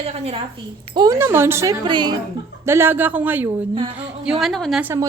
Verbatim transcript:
Dalaga ka ni Rafi. Oo naman, syempre. Dalaga ko ngayon. Ah, oo, yung ano ko, nasa